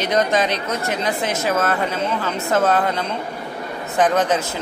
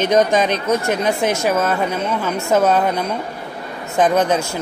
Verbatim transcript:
ఐదో తారీఖు చిన్న శేష వాహనము, హంస వాహనము, సర్వదర్శనం.